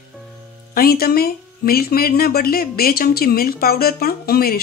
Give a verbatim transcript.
અહીં તમે મિલ્ક મેડના બદલે બે ચમચી મિલ્ક પાવડર પણ ઉમેરી